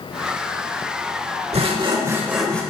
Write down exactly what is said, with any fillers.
(no speech)